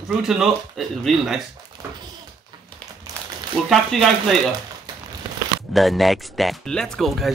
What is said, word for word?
Fruit and nut, it's really nice. We'll catch you guys later. The next day. Let's go, guys.